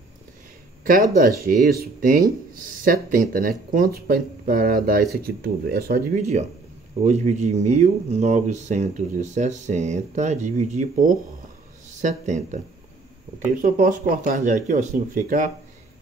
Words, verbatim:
Cada gesso tem setenta, né? Quantos para dar isso aqui tudo? É só dividir, ó. Eu vou dividir mil novecentos e sessenta, dividir por setenta. Ok? Eu só posso cortar já aqui, ó, simplificar.